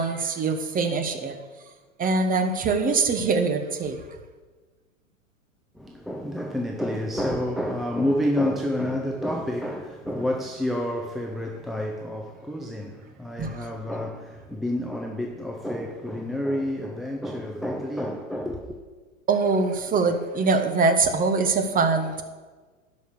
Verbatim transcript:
once you finish it, and I'm curious to hear your take. Definitely. So, uh, moving on to another topic, what's your favorite type of cuisine? I have uh, been on a bit of a culinary adventure lately. Oh, food. You know, that's always a fun